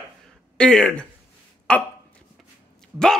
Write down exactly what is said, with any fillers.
in up the